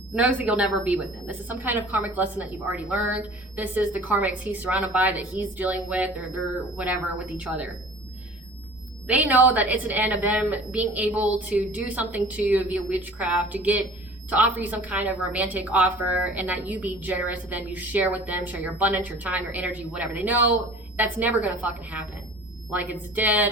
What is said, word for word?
knows that you'll never be with them. This is some kind of karmic lesson that you've already learned. This is the karmics he's surrounded by, that he's dealing with, or they're whatever with each other. They know that it's an end of them being able to do something to you via witchcraft, to get to offer you some kind of romantic offer, and that you be generous with them, you share with them, share your abundance, your time, your energy, whatever. They know that's never going to fucking happen. Like, it's dead.